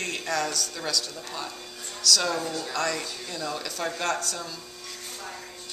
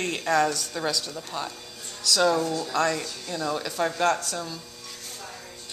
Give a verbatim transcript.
as the rest of the pot. So I, you know, if I've got some